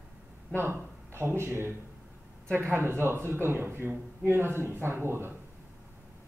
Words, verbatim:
那同学在看的时候是不是更有 feel？ 因为那是你上过的，